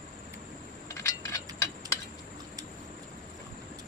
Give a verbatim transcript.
(no speech)